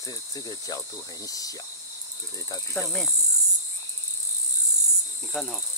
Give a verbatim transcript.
这这个角度很小，所以它比较正面。你看哈、哦，